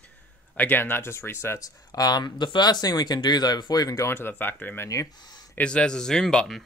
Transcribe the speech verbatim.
Again, that just resets. Um, the first thing we can do, though, before we even go into the factory menu, is there's a zoom button.